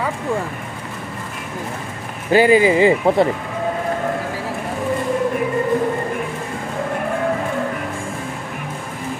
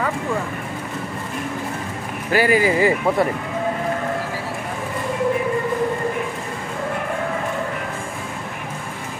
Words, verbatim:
Apa? Re re re, re foto deh.